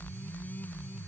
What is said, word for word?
(no speech)